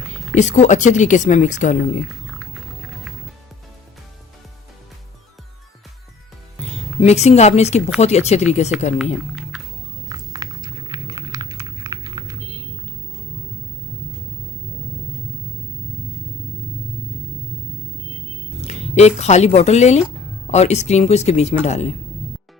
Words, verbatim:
इसको अच्छे तरीके से मैं मिक्स कर लूँगी। मिक्सिंग आपने इसकी बहुत ही अच्छे तरीके से करनी है। एक खाली बोतल ले लें और इस क्रीम को इसके बीच में डाल लें।